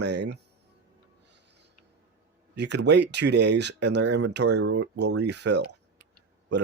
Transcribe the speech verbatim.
main. You could wait two days and their inventory will refill.